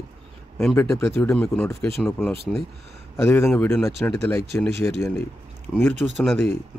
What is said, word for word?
మేము పెట్టే ప్రతి వీడియో మీకు నోటిఫికేషన్ రూపంలో వస్తుంది. అదేవిధంగా వీడియో నచ్చినట్లయితే లైక్ చేయండి, షేర్ చేయండి. మీరు చూస్తున్నది